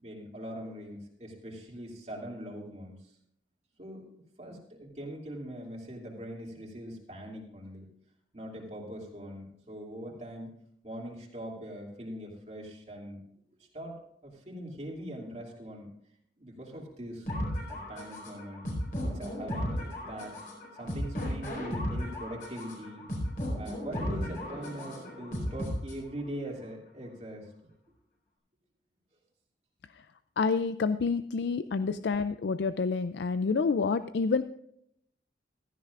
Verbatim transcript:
when alarm rings, especially sudden loud ones. So first chemical me- message the brain is receives panic only, not a purpose one. So over time, morning stop uh, feeling uh, fresh and start uh, feeling heavy and rest one because of this uh, panic moment. It's a alarm that something's going to any productivity. Uh, why is a time us to start every day as a exist? I completely understand what you're telling. And you know what? Even